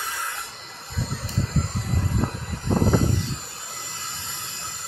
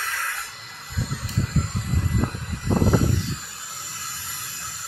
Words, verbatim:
(no speech)